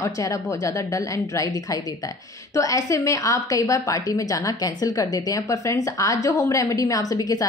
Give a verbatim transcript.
और चेहरा बहुत ज़्यादा डल एंड ड्राई दिखाई देता है। तो ऐसे में आप कई बार पार्टी में जाना कैंसिल कर देते हैं। पर फ्रेंड्स, आज जो होम रेमेडी मैं आप सभी के साथ